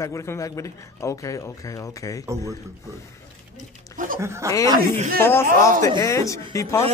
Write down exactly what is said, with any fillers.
Back with it, come back with it. Okay, okay, okay. Oh, what the fuck? And he falls off the edge. He falls